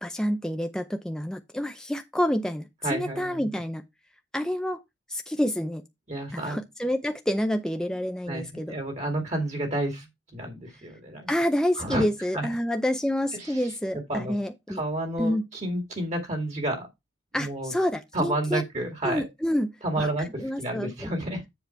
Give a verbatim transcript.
バシャンって入れた時のあの、「うわ、冷やっこ」みたいな、はいはいは「冷た」みい。たいな、あれも好きですね。いや、そう、あの、あ冷たくて長く入れられないんはい。ですけど。いや、僕あの感じが大好きなんですよね、なんか。ああ、大好きです。はい。ああ、私も好きです。やっぱあの、皮あれ、いうのん。キンキンな感じが、あ、もうそうだ、たまんキンキン。なく、はい、うんうん。たまらな分かりますく好きなんで分かりすよね。